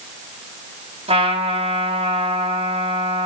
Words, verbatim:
(no speech)